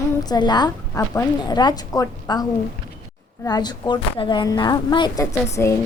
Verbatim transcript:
चला आपण राजकोट पाहू. राजकोट सगळ्यांना माहीतच असेल.